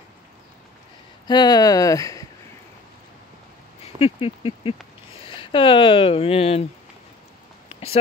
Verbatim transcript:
Uh, oh, man.